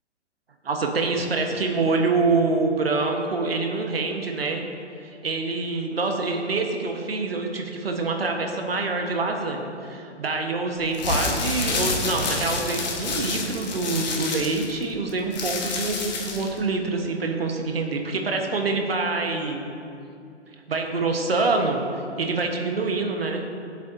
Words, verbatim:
Nossa, tem isso. Parece que molho branco, ele não rende, né? Ele, nossa, e- nesse que eu fiz, eu tive que fazer uma travessa maior de lasanha. Daí eu usei quase, eu- não, na real eu usei um litro do, do leite e usei um pouco do, do outro litro, assim, para ele conseguir render. Porque parece que quando ele vai, vai engrossando, ele vai diminuindo, né?